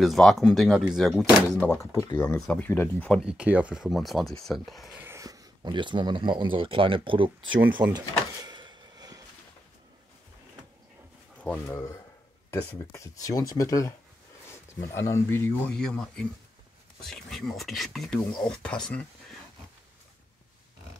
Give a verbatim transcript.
Das Vakuumdinger, die sehr gut sind, die sind aber kaputt gegangen. Jetzt habe ich wieder die von Ikea für fünfundzwanzig Cent. Und jetzt machen wir nochmal unsere kleine Produktion von, von äh, Desinfektionsmittel. Das ist in einem anderen Video hier mal in, muss ich mich immer auf die Spiegelung aufpassen.